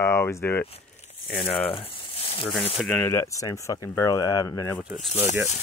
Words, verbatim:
I always do it. And uh, we're going to put it under that same fucking barrel that I haven't been able to explode yet.